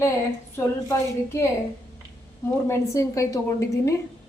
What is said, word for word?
ಸ್ವಲ್ಪ ಇದಕ್ಕೆ ಮೂರು ಮೆಣಸಿನ್ಕಾಯಿ ತೊಗೊಂಡಿದ್ದೀನಿ.